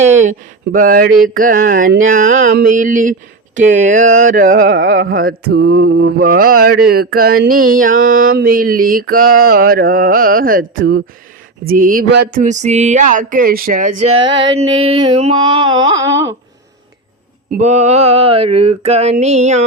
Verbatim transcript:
बड़ी कन्या मिली के रहथू, बड़ कनिया मिली करहथू। जीवथु सिया के सजन माँ बड़ कनिया